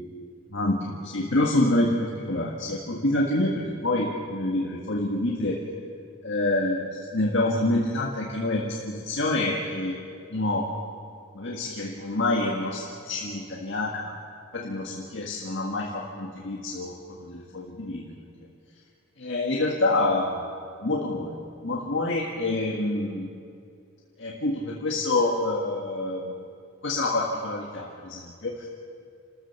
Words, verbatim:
Anche, sì, però sono talenti particolari. Sì, ha colpito anche me perché poi nel- le foglie di vite eh, ne abbiamo talmente tante anche noi a disposizione che uno magari si chiede come mai la nostra cucina italiana, infatti me lo sono chiesto, non ha mai fatto un utilizzo proprio delle foglie di vite perché eh, in realtà molto buoni, molto buoni e, mh, e appunto per questo eh, questa è una particolarità, per esempio.